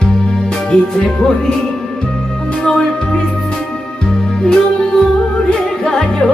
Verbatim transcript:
이제 고이 노을빛은 눈물에 가려